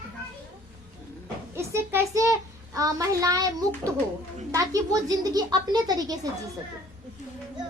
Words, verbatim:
इससे कैसे आ, महिलाएं मुक्त हो ताकि वो जिंदगी अपने तरीके से जी सके।